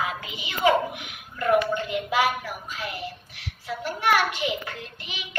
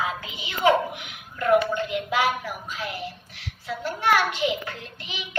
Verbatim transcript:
ปีที่หกโรงเรียนบ้านหนองแขมสำนักงานเขตพื้นที่